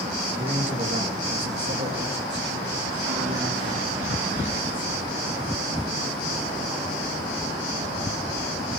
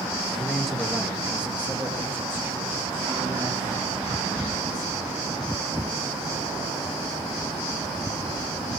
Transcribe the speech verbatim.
Remain to the right. Several exits.